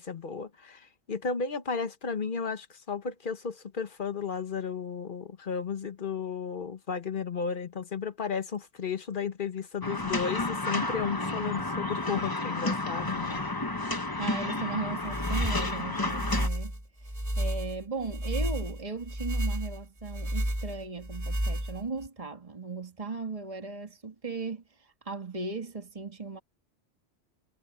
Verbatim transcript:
é boa. E também aparece pra mim, eu acho que só porque eu sou super fã do Lázaro Ramos e do Wagner Moura, então sempre aparecem uns trechos da entrevista dos dois e sempre é um falando sobre o outro, é engraçado. Ah, eles têm uma relação super legal, né? É, bom, eu, eu tinha uma relação estranha com o podcast, eu não gostava, não gostava, eu era super avessa, assim, tinha uma